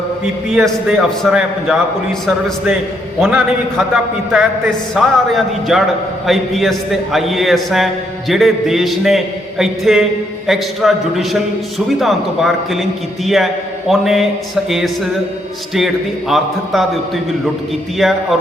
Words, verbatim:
ਪੀ P S ਦੇ ਅਫਸਰ ਹੈ, ਪੰਜਾਬ ਪੁਲਿਸ ਸਰਵਿਸ ਦੇ, ਉਹਨਾਂ ਨੇ ਵੀ ਖਾਧਾ ਪੀਤਾ ਹੈ ਤੇ ਸਾਰਿਆਂ ਦੀ ਜੜ ਆਈ ਪੀ ਐਸ ਤੇ ਆਈ ਏ ਐਸ ਹੈ, ਜਿਹੜੇ ਦੇਸ਼ ਨੇ ਇੱਥੇ ਐਕਸਟਰਾ ਜੁਡੀਸ਼ਲ ਸੁਵਿਧਾਵਾਂ ਤੋਂ ਬਾਹਰ ਕਿਲਿੰਗ ਕੀਤੀ ਹੈ। ਉਹਨੇ ਇਸ ਸਟੇਟ ਦੀ ਆਰਥਿਕਤਾ ਦੇ ਉੱਤੇ ਵੀ ਲੁੱਟ ਕੀਤੀ ਹੈ ਔਰ